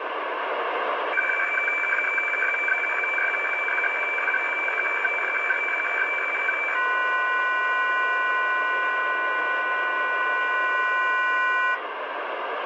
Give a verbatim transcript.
(no speech)